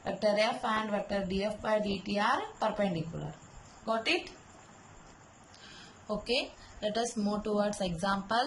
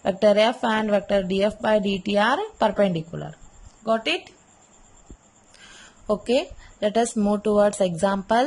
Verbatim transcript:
vector F and vector dF by dt are perpendicular. Got it? Okay, let us move towards example.